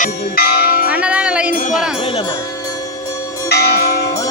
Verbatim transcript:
அண்ணா தான் லைனுக்கு போகிறாங்க.